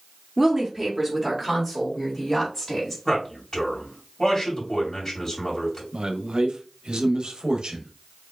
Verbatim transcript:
We'll leave papers with our consul where the yacht stays. Not you, Durham. Why should the boy mention his mother at the... My life is a misfortune.